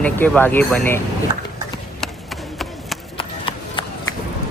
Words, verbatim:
के बागी बने।